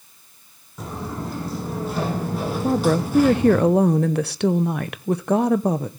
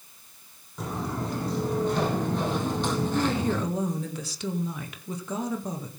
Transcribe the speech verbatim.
Barbara, you are here alone in the still night, with God above it.